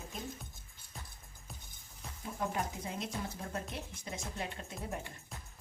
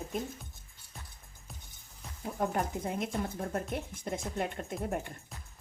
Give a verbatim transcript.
तेल अब डालते जाएंगे चम्मच भर भर के, इस तरह से फ्लैट करते हुए बैटर।